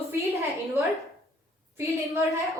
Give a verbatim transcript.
field है inward, field inward है